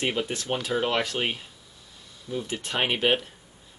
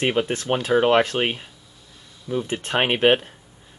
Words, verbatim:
see, but this one turtle actually moved a tiny bit.